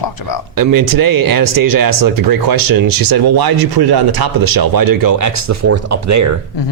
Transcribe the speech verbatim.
talked about. I mean, today Anastasia asked like the great question. She said, well, why did you put it on the top of the shelf? Why did it go X the fourth up there? Mm-hmm.